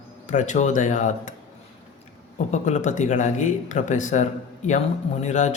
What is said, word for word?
ಪ್ರಚೋದಯಾತ್. ಉಪಕುಲಪತಿಗಳಾಗಿ professor M Muniraj